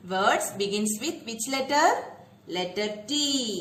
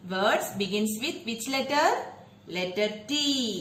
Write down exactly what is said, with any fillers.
Words begins with which letter? Letter T.